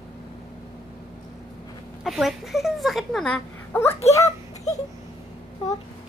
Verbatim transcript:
Ay, puwet. Sakit na na. Umakyat!